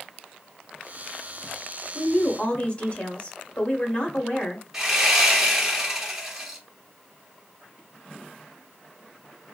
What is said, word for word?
We knew all these details, but we were not aware